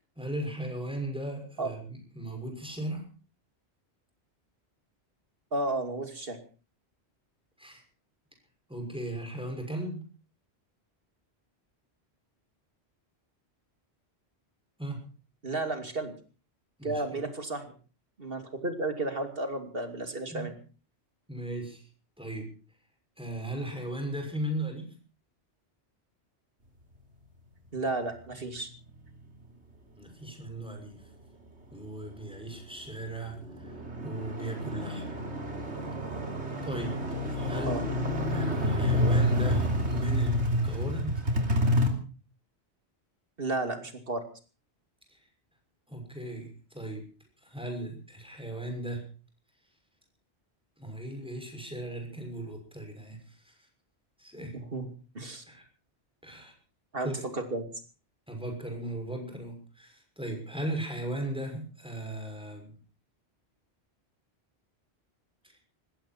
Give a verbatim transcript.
هل الحيوان ده آه، اه موجود في الشارع؟ اه اه موجود في الشارع. اوكي، هل الحيوان ده كلب؟ ها؟ لا لا مش كلب. كده مش باقي لك كلب. فرصة واحدة. ما تخاطرش قوي كده، حاول تقرب بالأسئلة شوية منه. ماشي طيب. آه، هل الحيوان ده في منه أليف؟ لا لا مفيش. مفيش منه أليف، وبيعيش في الشارع وبياكل لحم. طيب، هل اه الحيوان ده من القوارض؟ لا لا مش مقارب. اوكي طيب، هل الحيوان ده، ما هو ايه اللي بيعيش في الشارع غير الكلب والقطة يا جدعان؟ مش فاهم. حاول طيب تفكر كويس. افكر، انا بفكر اهو. طيب هل الحيوان ده آه